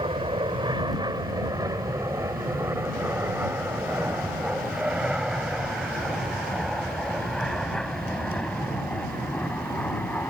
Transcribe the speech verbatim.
(no speech)